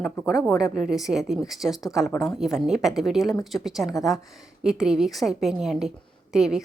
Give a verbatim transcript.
ఉన్నప్పుడు కూడా ఓడబ్ల్యూడిసి అది మిక్స్ చేస్తూ కలపడం, ఇవన్నీ పెద్ద వీడియోలో మీకు చూపించాను కదా. ఈ త్రీ వీక్స్ అయిపోయినాయండి. Three weeks